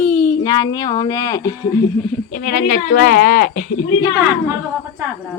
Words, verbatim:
Nyanyi ome. Ini kan ketua. Ini kan kalau kau kecap lah.